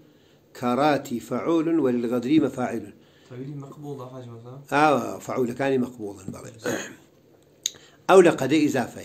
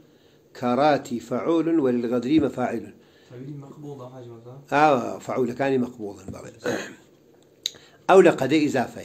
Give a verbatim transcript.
كراتي فعول وللغدر مفاعل. مقبوضة حاجة مثلا. آه فعول كان مقبوضا بلى. أو لقد إضافة.